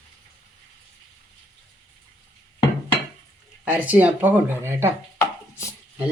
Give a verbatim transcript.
അരച്ച് ഞാൻ അപ്പം കൊണ്ടുവരാം കേട്ടോ.